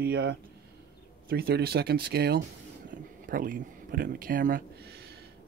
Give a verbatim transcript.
The uh, three thirty-second scale, probably put it in the camera.